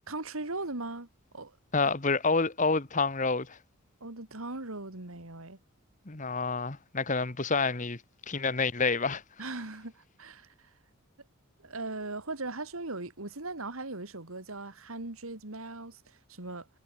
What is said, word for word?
Country Road 吗？哦，呃，不是 Old Old Town Road。Old Town Road 没有诶。那那可能不算你听的那一类吧。呃，或者他说有一，我现在脑海里有一首歌叫《Hundred Miles》，什么